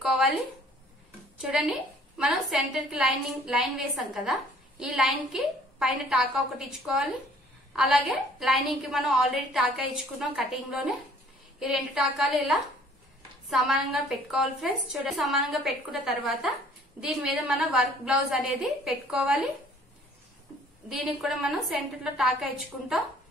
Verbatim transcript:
పెట్టుకోవాలి. చూడండి, మనం సెంటర్ కి లైనింగ్ లైన్ వేసాం కదా, ఈ లైన్ కి పైన టాకా ఒకటి ఇచ్చుకోవాలి. అలాగే లైనింగ్ కి మనం ఆల్రెడీ టాకా ఇచ్చుకున్నాం కటింగ్ లోనే. ఈ రెండు టాకాలు ఇలా సమానంగా పెట్టుకోవాలి ఫ్రెండ్స్. చూడండి, సమానంగా పెట్టుకున్న తర్వాత దీని మీద మనం వర్క్ బ్లౌజ్ అనేది పెట్టుకోవాలి. దీనికి కూడా మనం సెంటర్ లో టాకా ఇచ్చుకుంటాం.